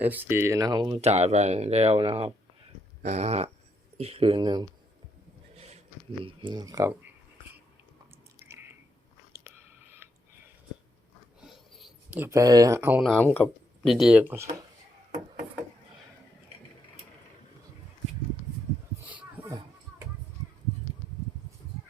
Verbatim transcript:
เอฟ ซี นะครับผมจ่ายไปแล้วนะครับนะฮะอีกคืนหนึ่งนะครับจะไปเอาน้ำกับดีๆก่อน